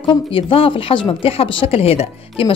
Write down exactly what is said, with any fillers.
يتضاعف الحجم بتاعها بالشكل هذا كما